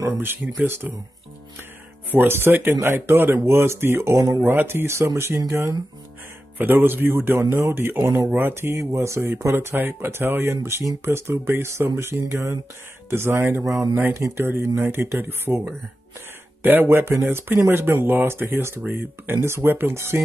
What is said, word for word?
Machine pistol. For a second, I thought it was the Onorati submachine gun. For those of you who don't know, the Onorati was a prototype Italian machine pistol-based submachine gun designed around nineteen thirty to nineteen thirty-four. That weapon has pretty much been lost to history, and this weapon seems